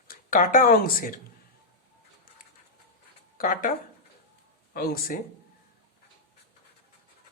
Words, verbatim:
কাটা অংশের কাটা অংশে